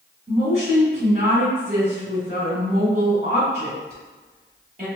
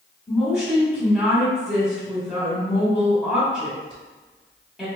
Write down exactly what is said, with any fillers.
Motion cannot exist without a mobile object.